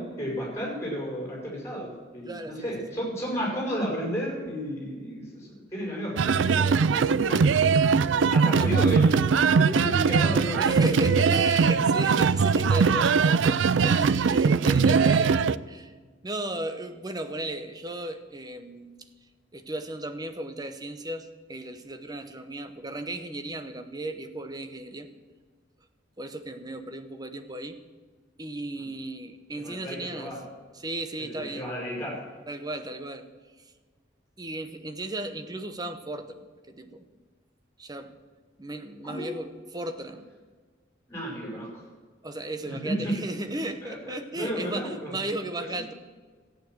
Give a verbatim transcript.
que Pascal, pero actualizado. Y, claro, no sí, sé, sí. Son, son más cómodos de aprender y, y tienen la misma. No, bueno, ponele, yo eh, estuve haciendo también Facultad de Ciencias y la licenciatura en Astronomía, porque arranqué en Ingeniería, me cambié y después volví a Ingeniería. Por eso es que me perdí un poco de tiempo ahí. Y en Ciencias tenías... Sí, sí, está bien. Tal cual, tal cual. Y en, en Ciencias incluso usaban Fortran, que tipo, ya me, más viejo, Fortran. No, ni lo conozco. O sea, eso, imagínate. Es más, más viejo que Pascal.